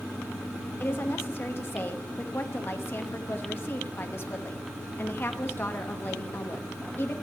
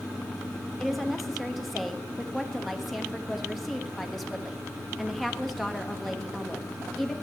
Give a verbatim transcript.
It is unnecessary to say with what delight Sandford was received by Miss Woodley and the hapless daughter of Lady Elmwood, even